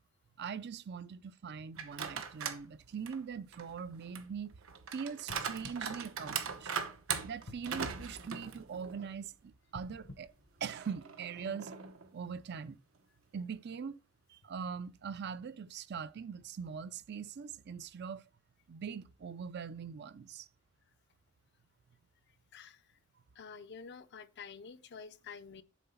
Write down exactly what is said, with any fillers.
I just wanted to find one item, but cleaning that drawer made me feel strangely accomplished. That feeling pushed me to organize other a- areas over time. It became um, a habit of starting with small spaces instead of big, overwhelming ones. Uh, you know, a tiny choice I made.